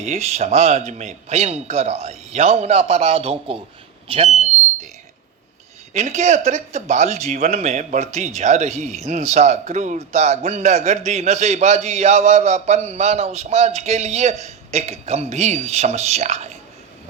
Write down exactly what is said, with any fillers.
ये समाज में भयंकर यौन अपराधों को जन्म देते हैं। इनके अतिरिक्त बाल जीवन में बढ़ती जा रही हिंसा, क्रूरता, गुंडागर्दी, नशेबाजी, आवारापन मानव समाज के लिए एक गंभीर समस्या है।